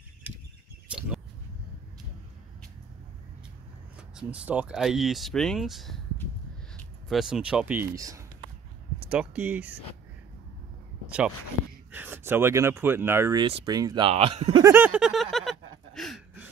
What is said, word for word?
Some stock A U springs versus some choppies. Stockies, choppies. So we're gonna put no rear springs. Nah.